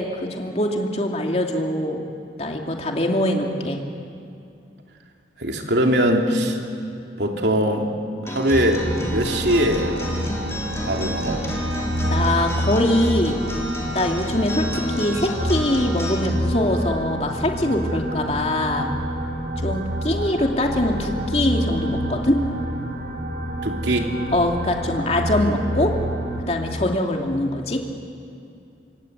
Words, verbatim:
그 정보 좀 좀 알려줘. 나 이거 다 메모해 놓을게. 알겠어. 그러면 보통 하루에 몇 시에 밥을 먹어? 나 거의 나 요즘에 솔직히 새끼 먹으면 무서워서 막 살찌고 그럴까봐 좀 끼니로 따지면 두 끼 정도 먹거든? 두 끼? 어, 그러니까 좀 아점 먹고 그 다음에 저녁을 먹는 거지.